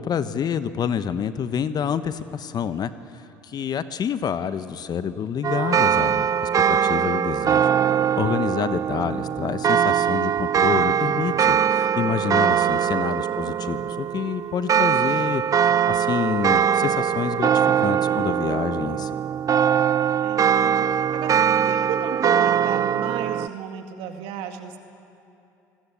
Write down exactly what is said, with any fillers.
O prazer do planejamento vem da antecipação, né? Que ativa áreas do cérebro ligadas à expectativa e ao desejo. Organizar detalhes traz sensação de controle e permite imaginar assim, cenários positivos, o que pode trazer assim sensações gratificantes quando a viagem em si. Entendi. Agora, tem como aproveitar mais o momento da viagem?